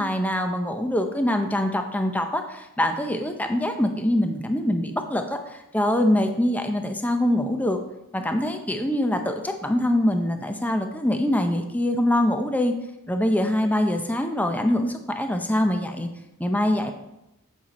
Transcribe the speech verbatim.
Ngày nào mà ngủ được cứ nằm trằn trọc trằn trọc á, bạn có hiểu cái cảm giác mà kiểu như mình cảm thấy mình bị bất lực á, trời ơi mệt như vậy mà tại sao không ngủ được, và cảm thấy kiểu như là tự trách bản thân mình là tại sao là cứ nghĩ này nghĩ kia, không lo ngủ đi, rồi bây giờ hai ba giờ sáng rồi ảnh hưởng sức khỏe rồi sao mà dậy, ngày mai dậy